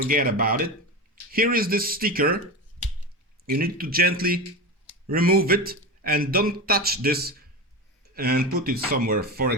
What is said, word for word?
forget about it. Here is this sticker. You need to gently remove it and don't touch this and put it somewhere, for